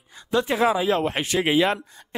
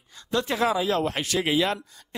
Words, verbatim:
dadka qaar ayaa waxay sheegayaan